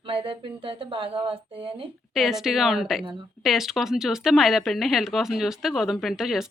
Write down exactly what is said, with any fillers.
మైదా పిండితో అయితే బాగా వస్తాయని టేస్టీగా ఉంటాయి. టేస్ట్ కోసం చూస్తే మైదా పిండి, హెల్త్ కోసం చూస్తే గోధుమ పిండితో చేసుకో.